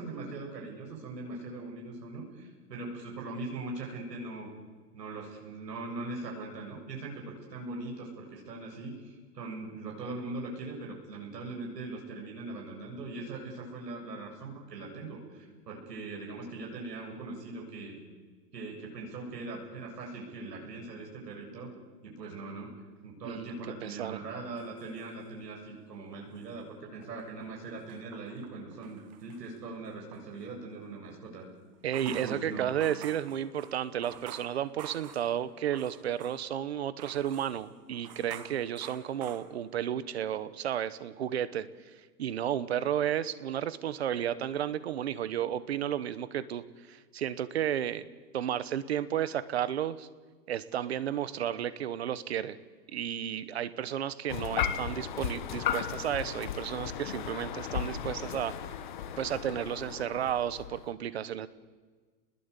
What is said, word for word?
demasiado cariñosos, son demasiado unidos a uno, pero, pues, por lo mismo mucha gente no no los no no les aguanta, ¿no? Piensan que porque están bonitos, porque están así, son lo todo el mundo lo quiere, pero, pues, lamentablemente los terminan abandonando, y esa esa fue la la razón por que la tengo, porque digamos que ya tenía un conocido que que que pensó que era era fácil que la crianza de este perrito y, pues no, ¿no? Todo el Mm, tiempo qué la tenía pesar. amarrada, la tenía la tenía así como mal cuidada, porque pensaba que nada más era tenerla ahí, cuando son sí, sí es toda una responsabilidad tener una mascota. Ey, Y eso que pues acabas de no decir es muy importante. Las personas dan por sentado que los perros son otro ser humano y creen que ellos son como un peluche o, ¿sabes? Un juguete. Y no, un perro es una responsabilidad tan grande como un hijo. Yo opino lo mismo que tú. Siento que tomarse el tiempo de sacarlos es también demostrarle que uno los quiere. Y hay personas que no están disponi- dispuestas a eso. Hay personas que simplemente están dispuestas a, pues, a tenerlos encerrados o por complicaciones